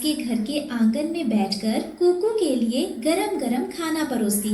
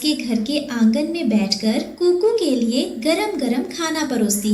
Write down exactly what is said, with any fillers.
के घर के आंगन में बैठकर कुकू के लिए गरम गरम खाना परोसती